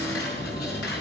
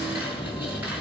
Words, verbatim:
(no speech)